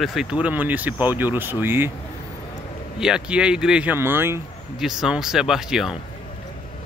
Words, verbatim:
Prefeitura Municipal de Uruçuí, e aqui é a Igreja Mãe de São Sebastião.